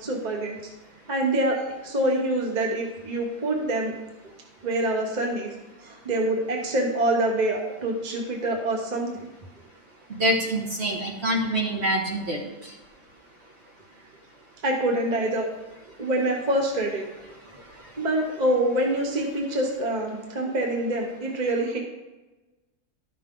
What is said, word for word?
super great. And they are so huge that if you put them where our sun is, they would extend all the way to Jupiter or something. That's insane. I can't even imagine that. I couldn't either when I first read it. But oh, when you see pictures um, comparing them, it really hits.